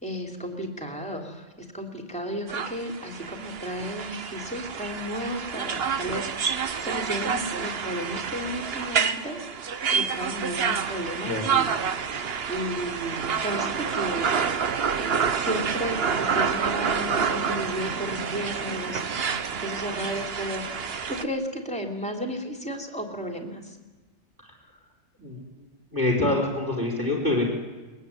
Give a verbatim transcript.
Es complicado, es complicado. Yo creo que así como trae beneficios, trae nuevos Znaczy problemas. ona Tal tylko vez się przeniosła do tej soluciones klasy. los problemas que uno tenía antes, Zrobili pero taką trae nuevos specjalną. problemas No y, dobra. y parece que siempre estás muy corrigiendo, cosas raras, pero ¿tú crees que trae más beneficios o problemas? Mira, hay todos los puntos de vista. Yo creo que